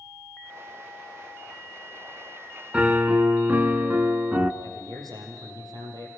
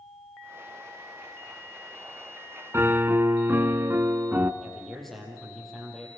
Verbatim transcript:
At the year's end, when he found